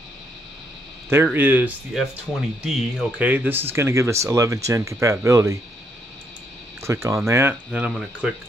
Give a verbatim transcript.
There is the F twenty D. Okay, this is going to give us eleventh gen compatibility. Click on that. Then I'm going to click